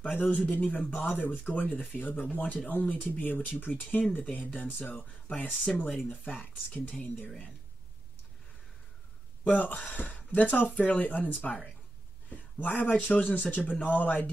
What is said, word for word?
by those who didn't even bother with going to the field, but wanted only to be able to pretend that they had done so by assimilating the facts contained therein. Well, that's all fairly uninspiring. Why have I chosen such a banal idea